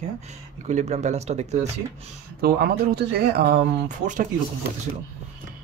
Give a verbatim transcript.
হ্যাঁ ইকুইলিব্রিয়াম ব্যালেন্সটা দেখতে যাচ্ছি। তো আমাদের হচ্ছে যে ফোর্সটা কীরকম করতেছিল,